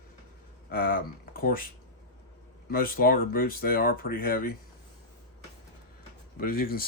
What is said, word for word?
Um, of course, most logger boots, they are pretty heavy. But as you can